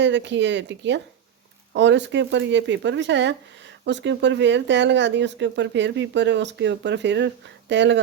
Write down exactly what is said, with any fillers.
रखी है टिक्कियाँ और उसके ऊपर ये पेपर बिछाया, उसके ऊपर फिर तय लगा दी, उसके ऊपर फिर पेपर, उसके ऊपर फिर तय लगा